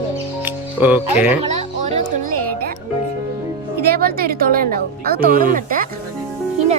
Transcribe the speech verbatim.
Okay. ഓരോ തുള്ളിയായിട്ട് ഇതേപോലത്തെ ഒരു തുള ഉണ്ടാവും. അത് തുറന്നിട്ട് പിന്നെ